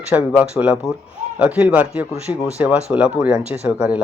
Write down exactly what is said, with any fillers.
शिक्षा विभाग सोलापूर, अखिल भारतीय कृषी गोसेवा सोलापूर यांचे सहकार्य